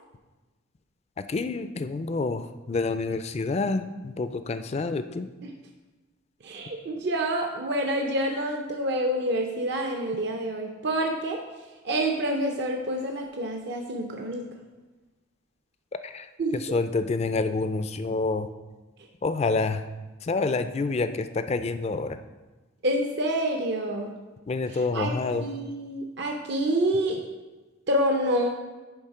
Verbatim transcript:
Aquí que vengo de la universidad, un poco cansado y tú. Yo, bueno, yo no tuve universidad en el día de hoy porque el profesor puso la clase asincrónica. Qué suerte tienen algunos. Yo, ojalá, ¿sabe la lluvia que está cayendo ahora? ¿En serio? Viene todo mojado. Aquí, aquí tronó.